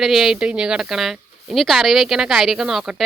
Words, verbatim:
റെഡിയായിട്ട് ഇനി കിടക്കണേ. ഇനി കറി വെക്കണ കാര്യമൊക്കെ നോക്കട്ടെ.